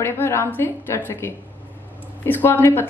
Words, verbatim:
कपड़े पर आराम से चढ़ सके। इसको आपने